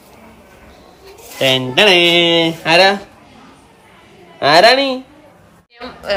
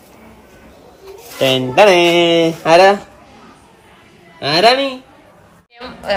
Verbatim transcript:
ആരാ ആരാണീ?